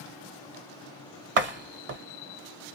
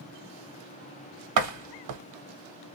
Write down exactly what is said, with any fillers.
(no speech)